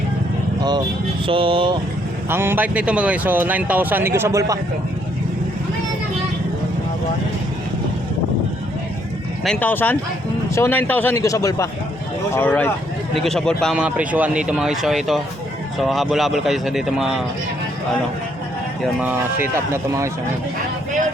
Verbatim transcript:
Oh, so ang bike nito mga guys, so nine thousand negotiable pa. nine thousand? So nine thousand negotiable pa. All right. Negotiable pa ang mga presyohan dito mga guys. So ito. So habol-habol kayo sa dito mga ano, yung mga setup na to mga guys.